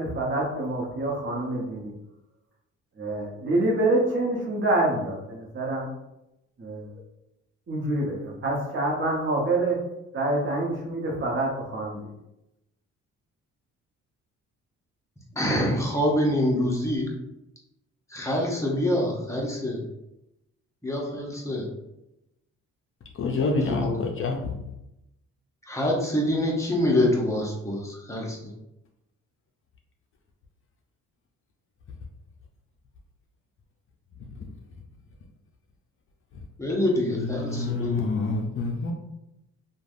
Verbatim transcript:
فقط به مافیا خانم لیلی. لیلی بره چینشون در میاد. به نظرم اینجوری بگم. پس شهروند عاقل رای دهیش میده فقط به خانم لیلی. خواب نیمروزی. خلصه بیا خلصه بیا خلصه. کجا بیرم کجا؟ حدس دینه کی میره تو بازپرس خلصه؟ بگو دیگه خلصه بگو.